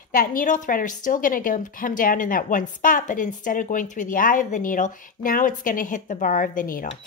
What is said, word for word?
that needle threader is still going to go come down in that one spot, but instead of going through the eye of the needle, now it's going to hit the bar of the needle.